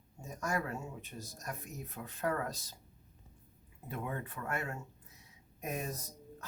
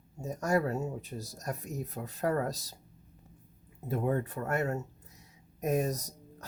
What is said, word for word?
the iron, which is Fe for ferrous, the word for iron, is